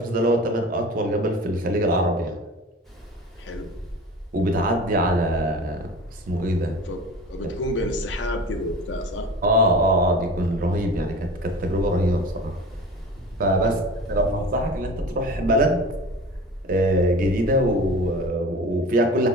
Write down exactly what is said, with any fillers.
ده اللي هو تمن أطول جبل في الخليج العربي يعني. حلو. وبتعدي على اسمه ايه ده؟ ف- فبتكون بين السحاب كده وبتاع صح؟ اه اه اه دي كان رهيب يعني، كانت كانت تجربة رهيبة بصراحة. فبس لو انصحك ان انت تروح بلد آه، جديدة و... وفيها كل